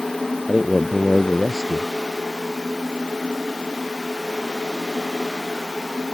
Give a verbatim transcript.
I didn't want Bernard arrested.